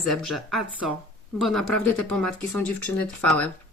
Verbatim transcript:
zebrze. A co? Bo naprawdę te pomadki są, dziewczyny, trwałe.